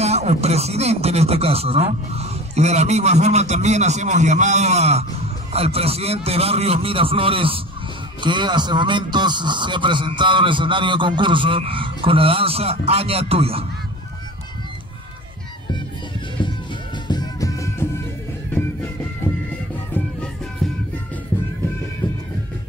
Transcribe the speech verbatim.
o presidente en este caso, ¿no? Y de la misma forma también hacemos llamado a, al presidente Barrios Miraflores, que hace momentos se ha presentado en el escenario de concurso con la danza Aña Tuya.